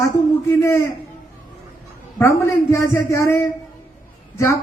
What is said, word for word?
માથું મૂકીને બ્રહ્મલીન થયા છે ત્યારે